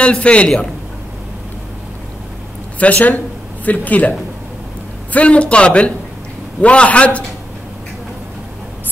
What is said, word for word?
الفيلير، فشل في الكلى. في المقابل واحد